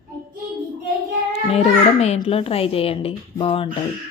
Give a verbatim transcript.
మీరు కూడా మీ ఇంట్లో ట్రై చేయండి, బాగుంటుంది.